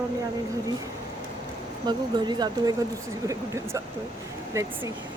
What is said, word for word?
आम्ही घरी बघू, घरी जातो आहे का दुसरीकडे कुठे जातो आहे, लेट्स सी.